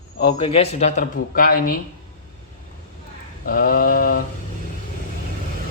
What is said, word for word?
Oke guys, sudah terbuka ini. Uh,